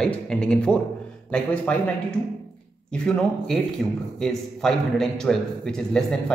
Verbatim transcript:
right, ending in four. Likewise, five ninety-two. If you know eight cube is five hundred twelve, which is less than five